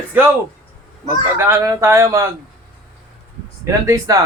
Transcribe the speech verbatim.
Let's go! Magpag-ano na tayo, mag... Ilang days na?